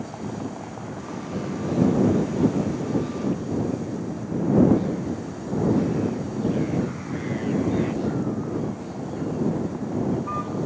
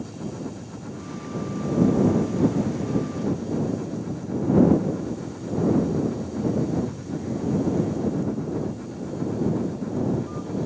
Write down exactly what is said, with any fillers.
(no speech)